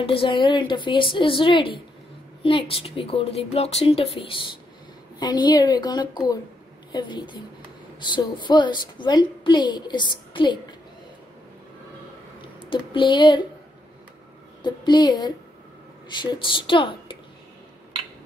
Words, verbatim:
The designer interface is ready. Next we go to the blocks interface, and here we're gonna code everything. So first, when play is clicked, the player the player should start.